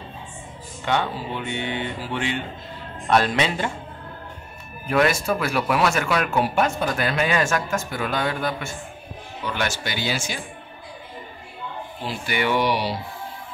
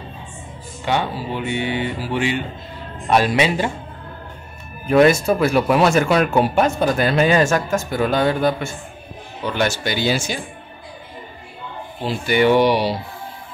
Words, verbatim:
acá un buril, un buril almendra. Yo esto pues lo podemos hacer con el compás para tener medidas exactas, pero la verdad pues por la experiencia punteo